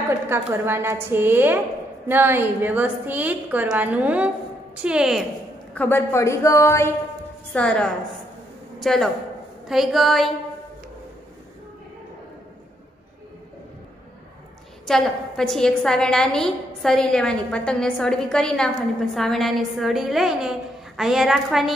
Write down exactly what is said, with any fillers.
कटका करवाना छे नहीं, व्यवस्थित करवानुं छे। खबर पड़ी गई? सरस। चलो थई गई। चलो पछी एक सावेणानी सरी लेवानी, पतंग ने सळवी करी नाखवानी, पण सावेणानी सળી लईने अहींया राखवानी।